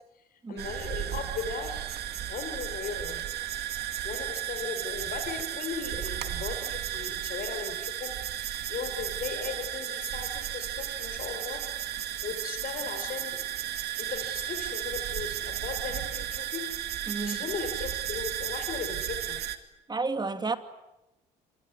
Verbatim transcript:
اما الاب ده عمره ما يغلط، وانا بستغرب بدري كل الابهات في الشوارع اللي بنشوفهم يقعد ازاي قاعد تنزل الساعه ستة الصبح ما شاء الله وتشتغل عشان انت ما بتصرفش كده فلوس. الابهات زي ما انت بتشوفي مش هم اللي بيصرفوا فلوس، هو احنا اللي بنصرفها. ايوه ده